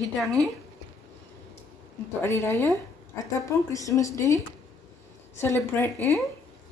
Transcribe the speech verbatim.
hidangi untuk hari raya ataupun Christmas Day, celebrate eh